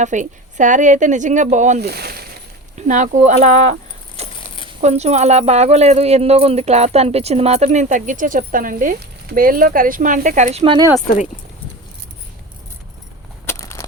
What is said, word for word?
యాభై. శారీ అయితే నిజంగా బాగుంది. నాకు అలా కొంచెం అలా బాగోలేదు, ఎందో ఉంది క్లాత్ అనిపించింది మాత్రం నేను తగ్గించే చెప్తానండి. బేల్లో కరిష్మా అంటే కరిష్మానే వస్తుంది.